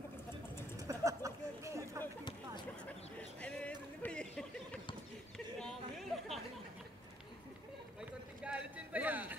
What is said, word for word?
May konting galit din ba yan?